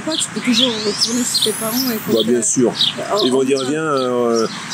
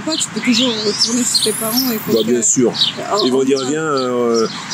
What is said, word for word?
Tu peux toujours retourner chez tes parents et bah, bien sûr. Ils vont dire viens, euh,